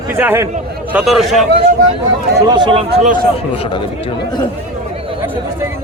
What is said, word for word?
সতেরোশো ষোলোশো ষোলোশো ষোলোশো টাকা বিক্রি হলো।